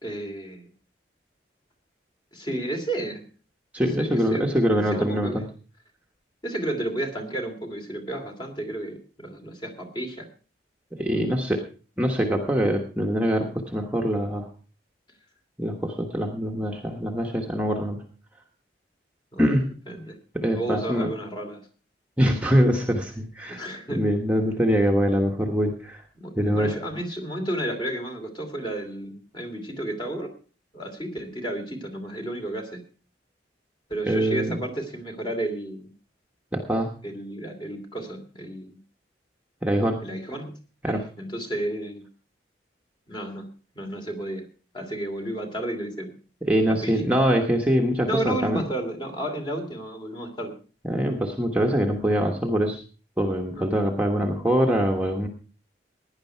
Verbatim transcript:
Eh, sí, ese. Sí, ese, ese creo, ese ese, creo que no ese lo como terminé que. tanto. Ese creo que te lo podías tanquear un poco y si le pegas bastante, creo que lo, lo hacías papilla. Y no sé, no sé, capaz que le tendría que haber puesto mejor la, las cosas, estas, las, las medallas, las medallas esas, no me acuerdo el nombre. No, depende. Eh, Vos para usás hacerme, algunas raras. puede ser así. Bien, no, no tenía que apagar la mejor build, Bueno, yo- pero a mí en un momento una de las peleas que más me costó fue la del. Hay un bichito que está gordo, así que tira bichitos nomás, es lo único que hace. Pero yo llegué a esa el, parte sin mejorar el, la espada, el, el coso, el, el el aguijón, aguijón. claro. Entonces, no, no, no, no se podía. Así que volví más tarde y lo hice Y no, sí, papilla. no, es que sí, muchas No, no cosas volví más también. tarde, no, ahora en la última volví más tarde. A mí me pasó muchas veces que no podía avanzar por eso, porque me faltaba capaz alguna mejora o algún,